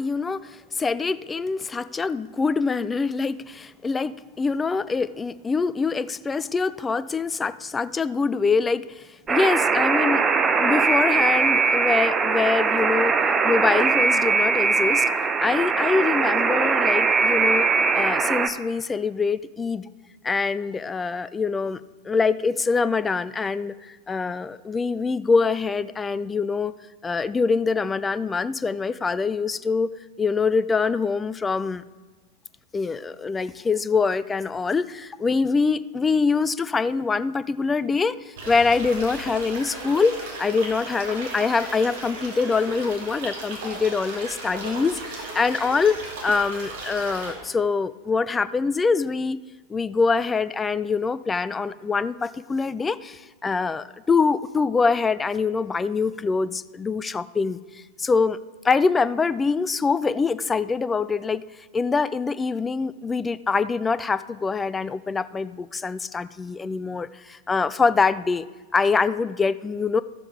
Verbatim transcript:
you know, said it in such a good manner, like like you know, you you expressed your thoughts in such such a good way. Like, yes, I mean, beforehand, where where you know, mobile phones did not exist, i i remember, like, you know, uh, since we celebrate Eid, and uh, you know, like, it's Ramadan, and uh, we we go ahead, and you know, uh, during the Ramadan months, when my father used to, you know, return home from uh, like his work and all, we we we used to find one particular day where I did not have any school, I did not have any, i have i have completed all my homework, I've completed all my studies and all. um uh, so what happens is, we we go ahead and, you know, plan on one particular day, uh, to to go ahead and, you know, buy new clothes, do shopping. So I remember being so very excited about it. Like, in the in the evening, we did I did not have to go ahead and open up my books and study anymore uh, for that day. I i would get, you know,